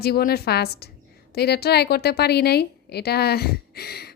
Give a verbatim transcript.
জীবনের ফার্স্ট। তো এটা ট্রাই করতে পারি নাই, এটা